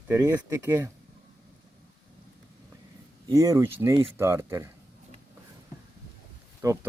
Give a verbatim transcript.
характеристики і ручний стартер. Тобто